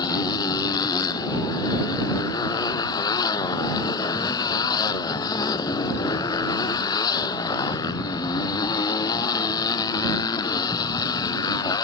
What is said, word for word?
(no speech)